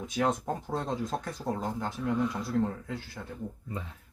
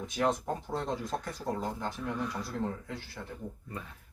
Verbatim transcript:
지하수 펌프로 해가지고 석회수가 올라온다 하시면은 정수기물 해주셔야 되고 네.